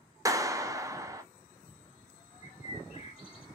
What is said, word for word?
(no speech)